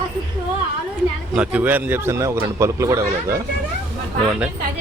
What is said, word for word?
నాకు ఇవే అని చెప్పి ఒక రెండు పలుకులు కూడా ఇవ్వలేదు. ఇవ్వండి.